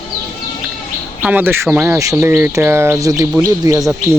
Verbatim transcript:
আমাদের সময় আসলে এটা যদি বলি দুই হাজার তিন